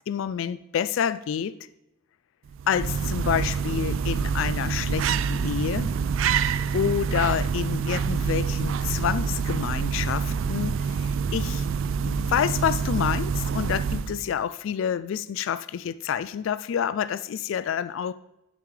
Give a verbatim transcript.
im Moment besser geht als zum Beispiel in einer schlechten Ehe oder in irgendwelchen Zwangsgemeinschaften. Ich weiß, was du meinst, und da gibt es ja auch viele wissenschaftliche Zeichen dafür, aber das ist ja dann auch